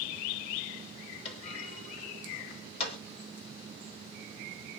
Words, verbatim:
(no speech)